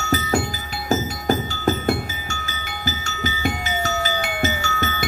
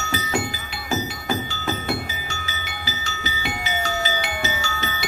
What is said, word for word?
(no speech)